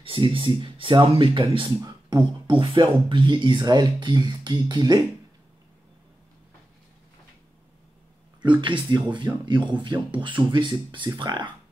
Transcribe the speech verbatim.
C'est un mécanisme pour, pour faire oublier Israël qu'il qu'il, qu'il est. Le Christ, il revient, il revient pour sauver ses, ses frères.